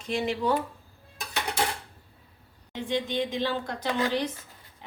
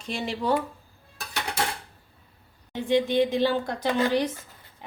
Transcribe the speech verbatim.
খেয়ে নেব। এই যে দিয়ে দিলাম কাঁচামরিচ।